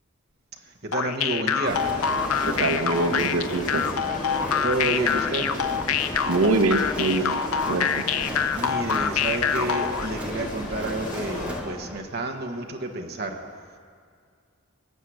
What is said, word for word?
¿Qué tal, amigo? Buen día. ¿Qué tal, amigo? Buen día. ¿Todo bien usted? Muy bien. Mire, ¿sabe qué? Le quería contar algo que pues me está dando mucho que pensar.